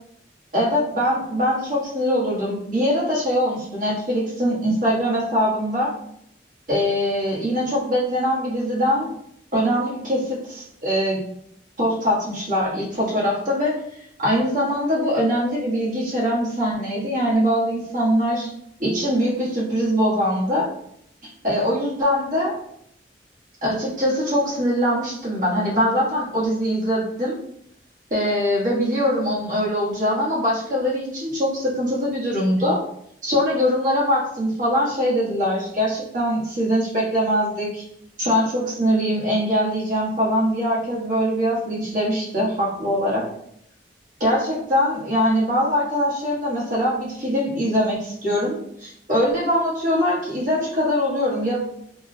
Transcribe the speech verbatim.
Evet, ben ben çok sinir olurdum. Bir yere de şey olmuştu, Netflix'in Instagram hesabında Ee, yine çok beklenen bir diziden önemli bir kesit e, post atmışlar ilk fotoğrafta ve aynı zamanda bu önemli bir bilgi içeren bir sahneydi. Yani bazı insanlar için büyük bir sürpriz bozandı. E, o yüzden de açıkçası çok sinirlenmiştim ben. Hani ben zaten o diziyi izledim. Ee, ve biliyorum onun öyle olacağını ama başkaları için çok sıkıntılı bir durumdu. Sonra yorumlara baktım falan, şey dediler. Gerçekten sizden hiç beklemezdik. Şu an çok sinirliyim, engelleyeceğim falan diye herkes böyle biraz linçlemişti haklı olarak. Gerçekten yani bazı arkadaşlarım da mesela bir film izlemek istiyorum. Öyle bir anlatıyorlar ki izlemiş kadar oluyorum. Ya